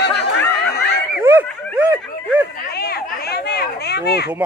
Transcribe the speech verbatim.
Ô, số